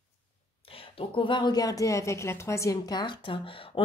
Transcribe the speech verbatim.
Donc, on va regarder avec la troisième carte. On